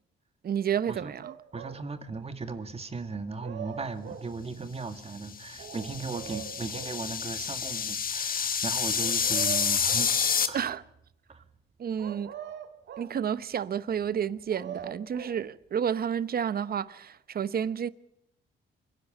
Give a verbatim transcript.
你觉得会我说怎么样？我说他们可能会觉得我是仙人，然后膜拜我，给我立个庙啥的，每天给我给每天给我那个上供品，然后我就一直嗯，你可能想的会有点简单，就是如果他们这样的话，首先这